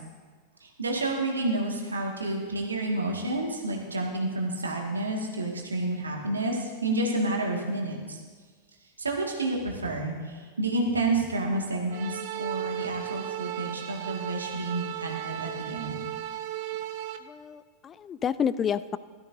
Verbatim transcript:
The show really knows how to play your emotions, like jumping from sadness to extreme happiness in just a matter of minutes. So, which do you prefer? The intense drama segments or the actual footage of the wish being granted at the end? Well, I am definitely a fan.